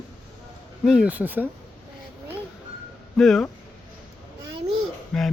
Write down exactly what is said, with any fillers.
Ne yiyorsun sen? Ne o? Mermi. Mermi.